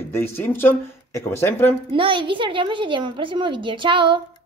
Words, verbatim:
dei Simpson e come sempre noi vi salutiamo e ci vediamo al prossimo video, ciao!